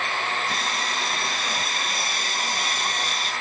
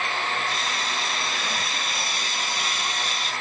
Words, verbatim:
(no speech)